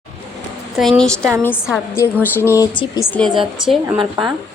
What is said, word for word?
তো এই নিচটা আমি সার্ফ দিয়ে ঘষে নিয়েছি, পিছলে যাচ্ছে আমার পা।